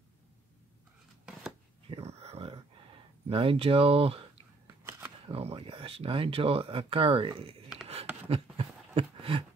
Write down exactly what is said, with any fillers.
Nigel, oh my gosh, Nigel Akari.